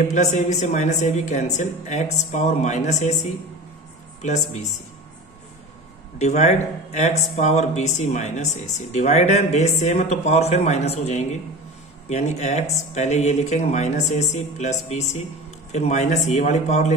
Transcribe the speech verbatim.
Plus A B से minus A B cancel, x power minus A C plus B C divide x power B C minus A C. Divide है, base same है तो power फिर minus हो जाएंगे, यानी x पहले ये लिखेंगे माइनस ए सी प्लस बी सी, फिर माइनस ये वाली पावर